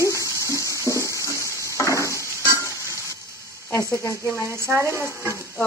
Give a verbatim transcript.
ऐसे करके मैंने सारे